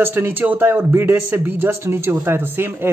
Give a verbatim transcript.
just नीचे होता है और बी डैश से बी जस्ट नीचे होता है, तो सेम